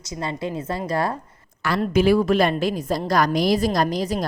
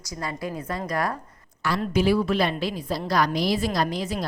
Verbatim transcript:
ఇచ్చిందంటే నిజంగా అన్బిలీవబుల్ అండి. నిజంగా అమేజింగ్ అమేజింగ్